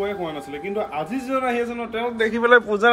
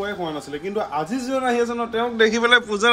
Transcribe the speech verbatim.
কোৱা নাছিলে কিন্তু আজি যেন আহি আছে ন তেওঁক দেখি পেলাই পূজা